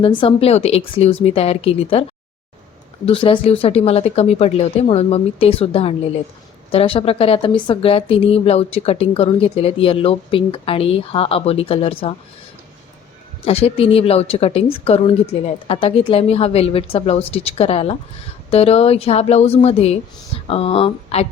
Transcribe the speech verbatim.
संपले होते, एक स्लीव्ज मी तयार केली तर दुसऱ्या स्लीव्जसाठी मला ते कमी पडले होते म्हणून मग मी ते सुद्धा आणलेले आहेत. तर अशा प्रकारे आता मी सगळ्या तिन्ही ब्लाऊजची कटिंग करून घेतलेले आहेत. येलो, पिंक आणि हा अबोली कलरचा असे तिन्ही ब्लाऊजचे कटिंग्स करून घेतलेले आहेत. आता घेतला आहे मी हा वेल्वेटचा ब्लाऊज स्टिच करायला. तर ह्या ब्लाऊजमध्ये ॲक